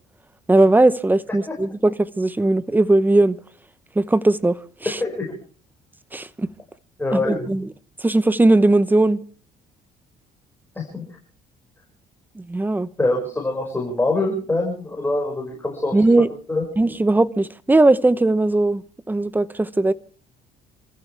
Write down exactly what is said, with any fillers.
Na, wer weiß, vielleicht müssen die Superkräfte sich irgendwie noch evolvieren. Vielleicht kommt das noch. Ja, Zwischen verschiedenen Dimensionen. Ja. ja, bist du dann auch so ein Marvel-Fan oder, oder wie kommst du auf Nee, Superkräfte? eigentlich überhaupt nicht. Nee, aber ich denke, wenn man so an Superkräfte